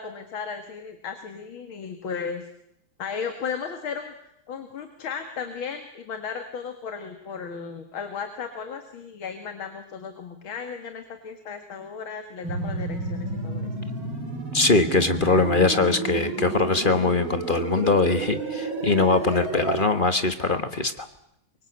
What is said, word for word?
comenzar a seguir, a seguir y pues ahí podemos hacer un, un group chat también y mandar todo por el, por el al WhatsApp o algo así y ahí mandamos todo como que ay vengan a esta fiesta a esta hora y les damos las direcciones y todo eso. Sí, que sin problema, ya sabes que, que Jorge se va muy bien con todo el mundo y, y no va a poner pegas, ¿no? Más si es para una fiesta.